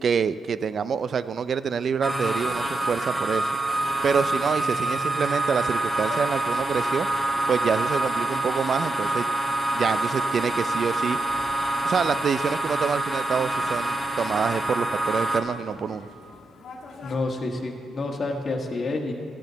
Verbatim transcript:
que, que tengamos, o sea, que uno quiere tener libre albedrío, uno se esfuerza por eso. Pero si no, y se ciñe simplemente a las circunstancias en las que uno creció, pues ya eso se complica un poco más, entonces ya entonces tiene que sí o sí, o sea, las decisiones que uno toma al fin y al cabo sí son tomadas es por los factores externos y no por uno. No, sí, sí, no, saben que así es y